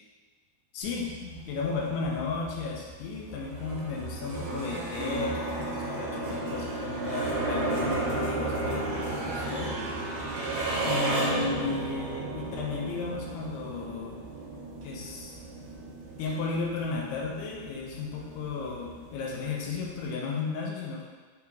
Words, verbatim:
Sí, digamos, voy a manejar noches y también como me gusta un poco de leer, y también digamos cuando es tiempo libre pero en la tarde es un poco el hacer ejercicio, pero ya no en gimnasio, sino